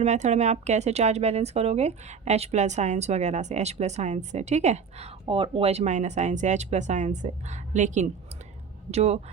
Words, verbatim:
Method में आप कैसे चार्ज बैलेंस करोगे, H प्लस आयंस वगैरह से, H प्लस आयंस से, ठीक है, और OH माइनस आयन से, H प्लस आयन से। लेकिन जो